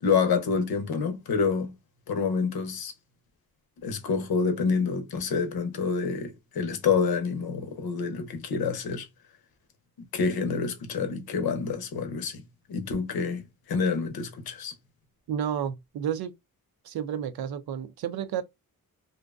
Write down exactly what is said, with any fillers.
lo haga todo el tiempo, ¿no? Pero por momentos escojo dependiendo, no sé, de pronto de el estado de ánimo o de lo que quiera hacer, qué género escuchar y qué bandas o algo así. ¿Y tú qué generalmente escuchas? No, yo sí siempre me caso con, siempre